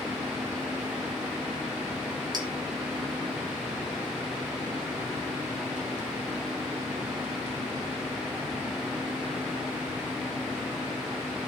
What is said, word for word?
(no speech)